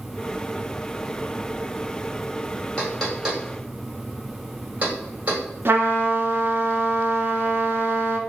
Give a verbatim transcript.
(no speech)